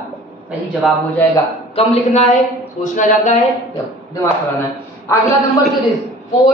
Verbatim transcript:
सही जवाब हो जाएगा। कम लिखना है, सोचना ज्यादा है, दिमाग लगाना है। अगला नंबर सीरीज फोर